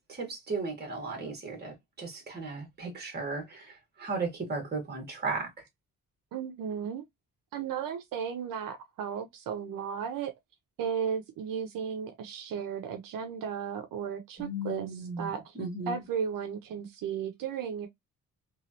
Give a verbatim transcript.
Tips do make it a lot easier to just kind of picture how to keep our group on track. hmm Another thing that helps a lot is using a shared agenda or checklist Mm, that mhm. everyone can see during